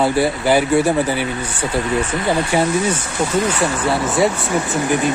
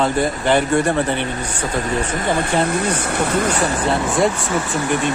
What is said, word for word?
Halde vergi ödemeden evinizi satabiliyorsunuz ama kendiniz oturursanız, yani selbstnutzung dediğim